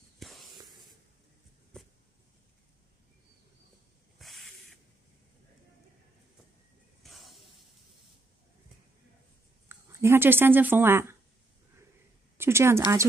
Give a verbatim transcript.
你看这三针缝完，就这样子啊，就